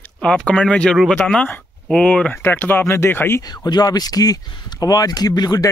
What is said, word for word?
आप कमेंट में ज़रूर बताना। और ट्रैक्टर तो आपने देखा ही, और जो आप इसकी आवाज़ की बिल्कुल